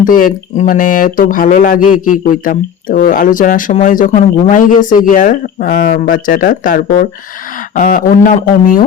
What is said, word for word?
তো মানে এত ভালো লাগে কি কইতাম। তো আলোচনার সময় যখন ঘুমাই গেছে গিয়ার বাচ্চাটা, তারপর ওর নাম অমিয়।